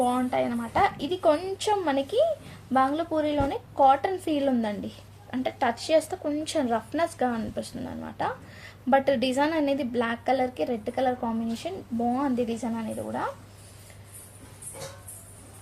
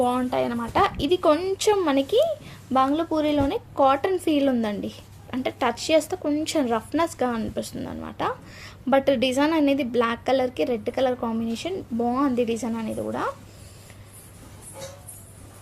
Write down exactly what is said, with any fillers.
బాగుంటాయి అన్నమాట. ఇది కొంచెం మనకి బంగ్లా పూరీలోనే కాటన్ ఫీల్ ఉందండి, అంటే టచ్ చేస్తే కొంచెం రఫ్నెస్గా అనిపిస్తుంది అనమాట. బట్ డిజైన్ అనేది బ్లాక్ కలర్కి రెడ్ కలర్ కాంబినేషన్ బాగుంది డిజైన్ అనేది కూడా.